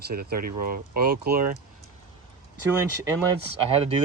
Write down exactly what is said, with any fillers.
say the thirty roll oil cooler. Two inch inlets. I had to do